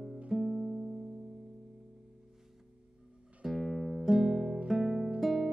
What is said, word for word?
(no speech)